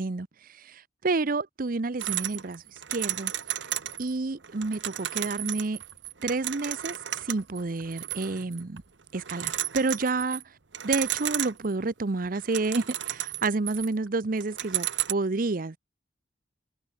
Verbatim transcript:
lindo. Pero tuve una lesión en el brazo izquierdo y me tocó quedarme tres meses sin poder em, escalar. Pero ya, de hecho, lo puedo retomar hace, hace más o menos dos meses que ya podría.